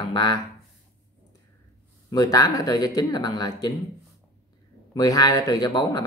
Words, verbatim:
bằng ba. mười tám ta trừ cho chín là bằng là chín. mười hai ta trừ cho bốn là bằng